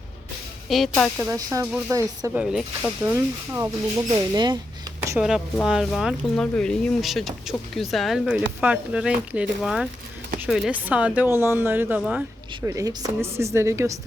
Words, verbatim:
Evet arkadaşlar, burada ise böyle kadın havlulu böyle çoraplar var. Bunlar böyle yumuşacık, çok güzel. Böyle farklı renkleri var. Şöyle sade olanları da var. Şöyle hepsini sizlere göstereyim.